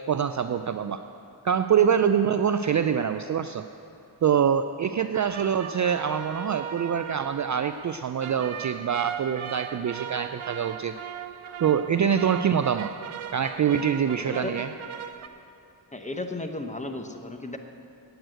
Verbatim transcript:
প্রধান সাপোর্টটা পাবা, কারণ পরিবারের লোকজন তোমাকে কখনো ফেলে দিবে না, বুঝতে পারছো? তো এক্ষেত্রে আসলে হচ্ছে আমার মনে হয় পরিবারকে আমাদের আরেকটু সময় দেওয়া উচিত বা পরিবারের সাথে আরেকটু বেশি কানেক্টেড থাকা উচিত। তো এটা নিয়ে তোমার কি মতামত, কানেক্টিভিটির যে বিষয়টা নিয়ে? হ্যাঁ, এটা তুমি একদম ভালো বলছো, কারণ কি